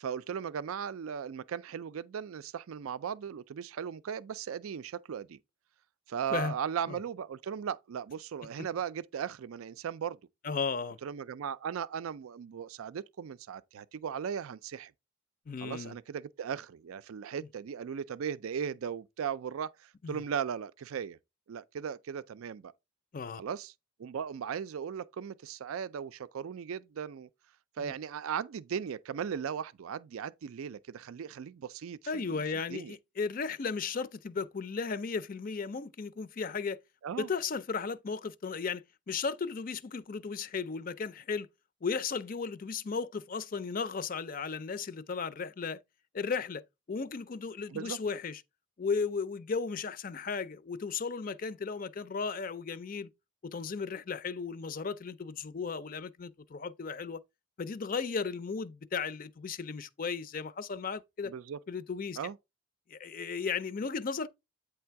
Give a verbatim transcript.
فقُلت لهم: "يا جماعة ال المكان حلو جدًا، نستحمل مع بعض، الأوتوبيس حلو مكيّف بس قديم، شكله قديم." فعلى فاهمك، اللي آه. عملوه بقى، قُلت لهم: "لأ، لأ بُصّوا هنا بقى جِبت آخري ما أنا إنسان برضه." آه، قُلت آه. لهم: "يا جماعة أنا أنا م بمساعدتكم من سعادتي، هتيجوا عليَّ هانسحب، خلاص أنا إمم. كده جِبت آخري." يعني في الحتّة دي قالوا لي: "طَب اهدى، اهدى." وبتاع وبالراحة، قُلت إمم. لهم: "لا، لا، لأ كفاية، لأ كده كده تمام بقى." آه. خلاص، وم ب عايز أقول لك قمة السعادة وشكروني جدًا و إمم. فيعني ع عدّي الدنيا الكمال لله وحده، عدّي عدّي الليلة كده خلّي خلّيك بسيط في ال أيوه، في الدنيا. يعني أ الرحلة مش شرط تبقى كلّها مية في المية ممكن يكون فيها حاجة آه، بتحصل في رحلات مواقف ط يعني مش شرط الأتوبيس ممكن يكون الأتوبيس حلو والمكان حلو، ويحصل جوّه الأتوبيس موقف أصلًا ينغّص على على الناس اللي طالعة الرحلة الرحلة، وممكن يكون د الأتوبيس بالضبط، وِحِش و و والجو مش أحسن حاجة، وتوصلوا المكان تلاقوا مكان رائع وجميل وتنظيم الرحلة حلو والمزارات اللي أنتم بتزوروها والأماكن اللي أنتم بتروحوها بتبقى حلوة، فدي تغيّر الmood بتاع الأتوبيس اللي مش كويس زي ما حصل معاكم كده في بالضبط، الأتوبيس ي آه. ي يعني من وجهة نظرك